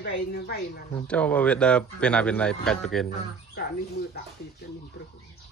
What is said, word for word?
vậy nó vậy là cho vào Việt bên nào bên này cạch bạc kền cả đi mưa đạp thì cho mình